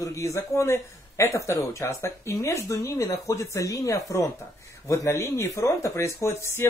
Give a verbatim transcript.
другие законы. Это второй участок, и между ними находится линия фронта. Вот на линии фронта происходят все